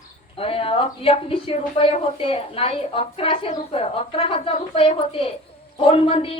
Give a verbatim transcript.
एकवीसशे रुपये होते, नाही अकराशे रुपये अकरा हजार रुपये होते. फोन मध्ये